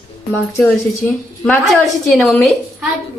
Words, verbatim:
मागच्या वर्षीची मागच्या वर्षीची आहे ना मम्मी?